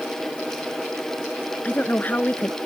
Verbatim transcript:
I don't know how we could